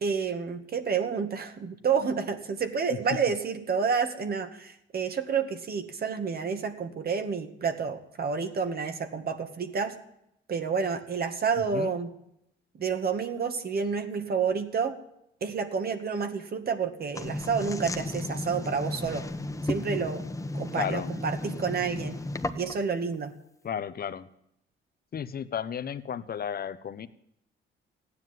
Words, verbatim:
Em, qué pregunta, todas, ¿se puede, vale decir todas? No, eh, yo creo que sí, que son las milanesas con puré, mi plato favorito, milanesa con papas fritas, pero bueno, el Ujú. asado de los domingos, si bien no es mi favorito, es la comida que uno más disfruta porque el asado nunca te haces asado para vos solo, siempre lo, compa- lo Claro, compartís con alguien y eso es lo lindo. claro, claro. Sí, sí, también en cuanto a la comida.